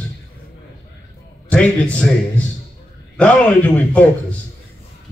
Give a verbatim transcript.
David says, not only do we focus,